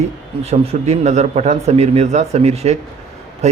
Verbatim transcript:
शमशुद्दीन, नजर पठाण, समीर मिर्जा, समीर शेख,